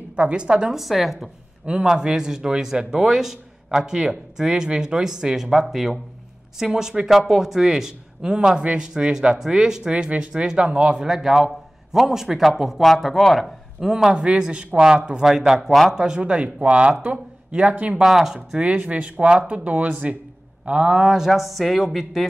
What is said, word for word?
para ver se está dando certo. um vezes dois é dois. Aqui, três vezes dois, seis. Bateu. Se multiplicar por três, um vezes três dá três. três vezes três dá nove. Legal. Vamos multiplicar por quatro agora? um vezes quatro vai dar quatro. Ajuda aí. quatro. E aqui embaixo, três vezes quatro, doze. Ah, já sei, obter